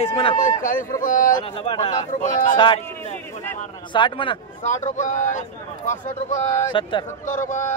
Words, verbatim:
म्हणा चाळीस रुपये पन्नास रुपये साठ साठ म्हणा साठ रुपये पासष्ट रुपये सत्तर सत्तर रुपये